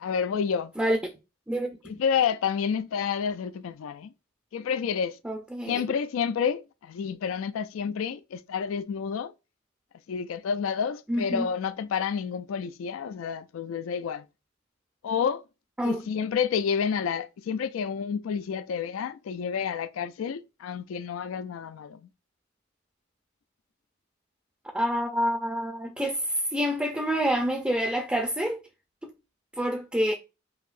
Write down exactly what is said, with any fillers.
A ver, voy yo. Vale, dime. Este también está de hacerte pensar, ¿eh? ¿Qué prefieres? Ok. Siempre, siempre, así, pero neta, siempre estar desnudo, así de que a todos lados, Ujú. pero no te para ningún policía, o sea, pues les da igual. O que Oh, siempre te lleven a la, siempre que un policía te vea, te lleve a la cárcel, aunque no hagas nada malo. ah, que siempre que me vea me lleve a la cárcel porque